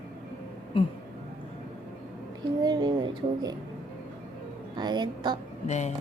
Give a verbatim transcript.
응. 빙글빙글 두 개. 알겠다. 네.